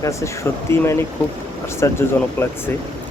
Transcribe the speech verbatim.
কাছে সত্যি মানে খুব আশ্চর্যজনক লাগছে।